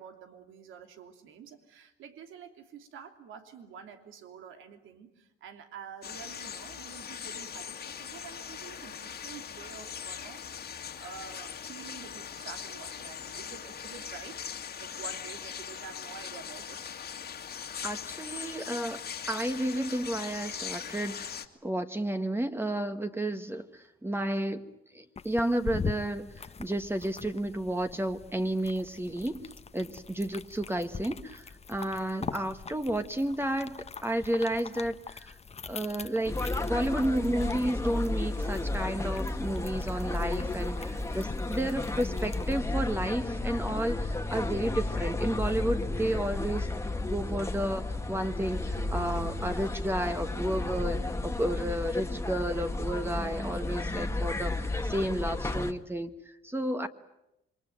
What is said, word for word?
about the movies or a show's names. Like they say, like if you start watching one episode or anything, and uh, really, you know, you will be getting addicted to it. And this is a different way of, you know, uh, thinking that you started watching it. Is it, is it right? Like what do you think it is? I have no idea about it. Actually, uh, I really think why I started watching anime, uh, because my younger brother just suggested me to watch a anime series. It's Jujutsu Kaisen, and after watching that, I realized that uh, like Bollywood mo- movies don't make such kind of movies on life, and this, their perspective for life and all are very different. In Bollywood, they always go for the one thing, uh, a rich guy or poor girl, or poor- uh, rich girl or poor guy, always like for the same love story thing. So